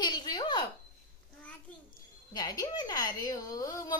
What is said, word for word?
खेल रहे हो आप? गाड़ी बना रहे हो।